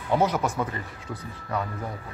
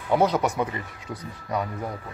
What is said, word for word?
А можно посмотреть, что с ним? А, нельзя, я понял.